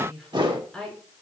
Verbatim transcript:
three, four, eight.